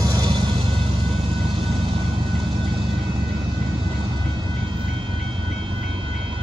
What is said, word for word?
(no speech)